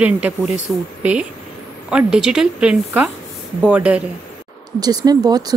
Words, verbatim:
print है पूरे suit पे और डिजिटल प्रिंट का बॉर्डर है जिसमें बहुत